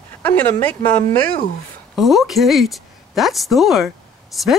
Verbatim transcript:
I'm gonna make my move. Oh, Kate, that's Thor. Sven